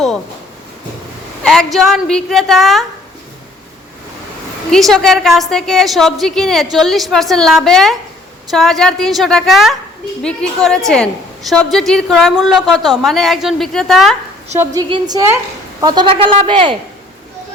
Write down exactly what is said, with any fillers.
একজন বিক্রেতা কৃষকের কাছ থেকে সবজি কিনে চল্লিশ পার্সেন্ট লাভে ছয় হাজার তিনশো টাকা বিক্রি করেছেন। সবজিটির ক্রয় মূল্য কত? মানে একজন বিক্রেতা সবজি কিনছে কত টাকা লাভে?